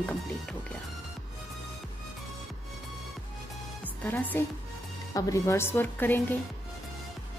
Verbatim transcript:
Complete हो गया। इस तरह से अब रिवर्स वर्क करेंगे।